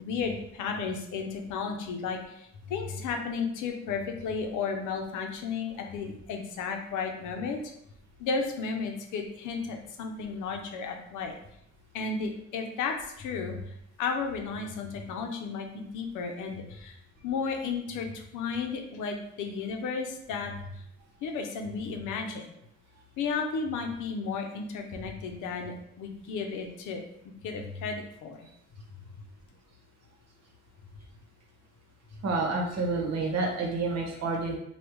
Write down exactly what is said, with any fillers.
weird patterns in technology, like things happening too perfectly or malfunctioning at the exact right moment. Those moments could hint at something larger at play. And if that's true, our reliance on technology might be deeper and more intertwined with the universe that universe than we imagine. Reality might be more interconnected than we give it to give it credit for. Well, absolutely. That idea makes ordinary